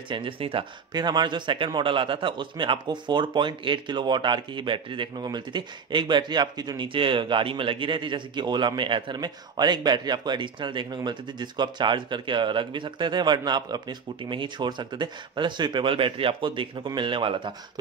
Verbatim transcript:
Changes नहीं था। फिर हमारा जो सेकंड मॉडल आता था उसमें आपको चार पॉइंट आठ किलोवाट आवर की ही बैटरी देखने को मिलती थी। एक बैटरी आपकी जो नीचे गाड़ी में लगी रहती जैसे कि ओला में, एथर में, और एक बैटरी आपको एडिशनल देखने को मिलती थी जिसको आप चार्ज करके रख भी सकते थे वरना आप अपनी स्कूटी में ही छोड़ सकते थे। मतलब स्विपेबल बैटरी आपको देखने को मिलने वाला था।